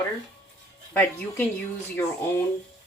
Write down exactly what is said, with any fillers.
but you can use your own